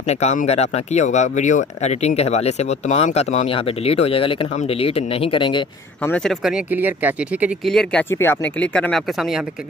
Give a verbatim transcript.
अपने काम वगैरह अपना किया होगा वीडियो एडिटिंग के हवाले से, वो तमाम का तमाम यहाँ पे डिलीट हो जाएगा। लेकिन हम डिलीट नहीं करेंगे, हमने सिर्फ करनी है क्लियर कैची। ठीक है जी, क्लियर कैची पे आपने क्लिक करना। मैं आपके सामने यहाँ पे